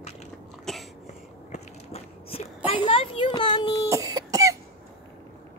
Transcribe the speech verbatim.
I love you, Mommy.